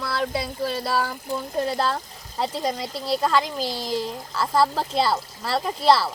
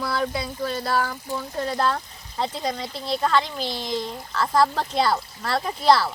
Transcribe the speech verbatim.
මාරුටෙන් කියලා දාන ෆෝන් කියලා දාන ඇති කරන. ඉතින් ඒක හරි මේ අසබ්බ කියාව. නරක කියාව.